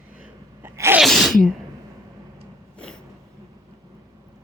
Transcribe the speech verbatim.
(no speech)